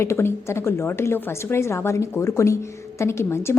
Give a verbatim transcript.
పెట్టుకుని తనకు లాటరీలో first prize రావాలని కోరుకొని తనకి మంచి